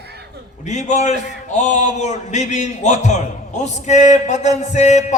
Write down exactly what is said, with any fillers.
Rivers of living water. उसके बदन से